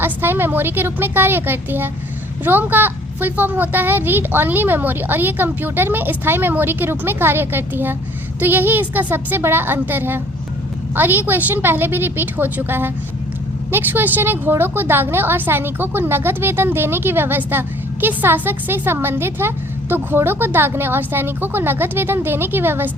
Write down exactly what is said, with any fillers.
अस्थायी मेमोरी के रूप में कार्य करती है। रोम का फुल फॉर्म होता है रीड ऑनली मेमोरी और ये कंप्यूटर में स्थायी मेमोरी के रूप में कार्य करती है। तो यही इसका सबसे बड़ा अंतर है और ये क्वेश्चन पहले भी रिपीट हो चुका है। नेक्स्ट क्वेश्चन है घोड़ों को दागने और सैनिकों को नगद वेतन देने की व्यवस्था किस शासक से संबंधित है? तो घोड़ों को दागने और सैनिकों को नगद वेतन देने की व्यवस्था